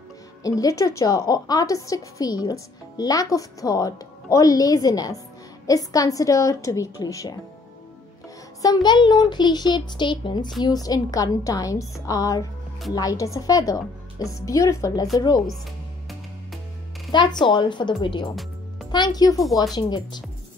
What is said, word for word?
In literature or artistic fields, lack of thought or laziness is considered to be cliché. Some well-known cliched statements used in current times are light as a feather, is beautiful as a rose. That's all for the video. Thank you for watching it.